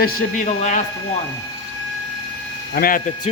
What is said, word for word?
This should be the last one. I'm at the two.